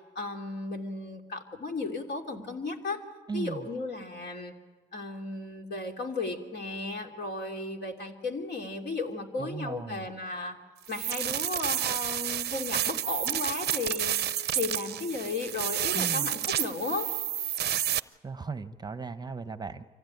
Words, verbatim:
ờm, mình còn cũng có nhiều yếu tố cần cân nhắc á. Ví dụ Ừm. như là, ờm, về công việc nè, rồi về tài chính nè, ví dụ mà cưới Đúng nhau về rồi. mà mà hai đứa, ơ, thu nhập bất ổn quá thì thì làm cái gì? Rồi ý là đâu Ừm. hạnh phúc nữa. Rồi, rõ ràng ha. Vậy là bạn